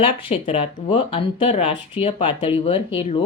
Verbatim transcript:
कला क्षेत्रात व आंतरराष्ट्रीय पातळीवर हे लोक